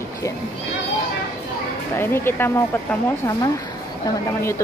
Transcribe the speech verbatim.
Nah, ini kita mau ketemu sama teman-teman YouTube.